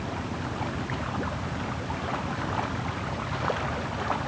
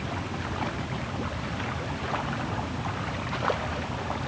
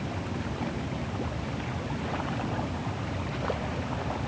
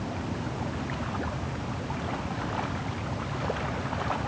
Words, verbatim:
(no speech)